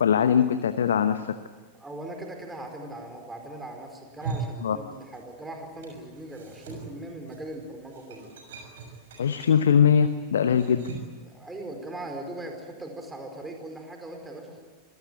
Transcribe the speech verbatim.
ولا عادي ممكن تعتمد على نفسك؟ او انا كده كده هعتمد على بعتمد على نفسي. الجامعه مش هتديني اه كل حاجه، الجامعه حرفيا مش بتديني غير عشرين في المية من مجال البرمجه كله. عشرين في المية ده قليل جدا. ايوه الجامعه يا دوب هي بتحطك بس على طريق كل حاجه، وانت يا باشا